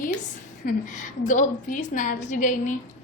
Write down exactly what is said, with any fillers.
Go bis. Nah terus juga ini